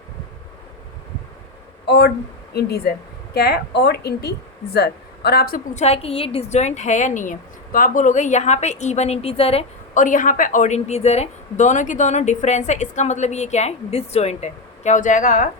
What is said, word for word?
Odd integer, क्या है, odd integer, और आपसे पूछा है कि ये डिसजॉइंट है या नहीं है, तो आप बोलोगे यहाँ पे इवन इंटीजर है और यहाँ पे ऑड इंटीजर है, दोनों की दोनों डिफरेंस है, इसका मतलब ये क्या है, डिसजॉइंट है। क्या हो जाएगा,